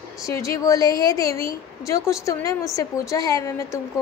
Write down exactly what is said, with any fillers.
शिवजी बोले, हे देवी, जो कुछ तुमने मुझसे पूछा है वह मैं तुमको